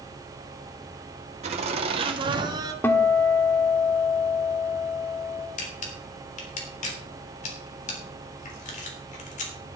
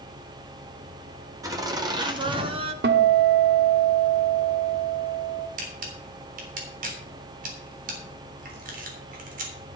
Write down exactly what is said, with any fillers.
(no speech)